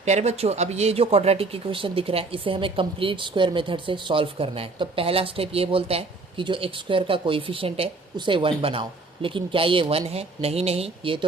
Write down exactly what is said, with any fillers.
प्यारे बच्चों, अब ये जो क्वाड्रेटिक इक्वेशन दिख रहा है इसे हमें कंप्लीट स्क्वायर मेथड से सॉल्व करना है। तो पहला स्टेप ये बोलता है कि जो एक्स स्क्वायर का कोएफिशिएंट है उसे वन बनाओ, लेकिन क्या ये वन है? नहीं नहीं, ये तो